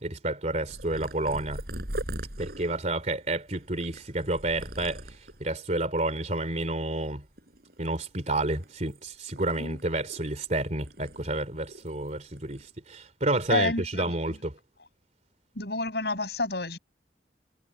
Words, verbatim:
rispetto al resto della Polonia, perché Varsavia okay, è più turistica, più aperta, e il resto della Polonia diciamo è meno, meno ospitale sì, sicuramente verso gli esterni, ecco, cioè ver- verso, verso i turisti. Però Varsavia mi è Eh, piaciuta molto. dopo quello che hanno passato,